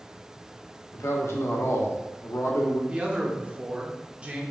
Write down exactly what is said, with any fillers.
That was not all. Robin, the other four, James